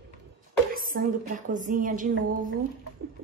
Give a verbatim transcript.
Passando pra cozinha de novo.